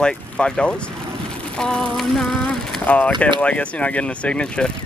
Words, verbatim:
Like five dollars? Oh, nah. Oh, okay, well I guess you're not getting a signature.